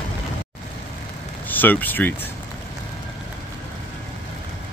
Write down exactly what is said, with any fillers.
Soap Street.